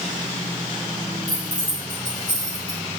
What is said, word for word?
(no speech)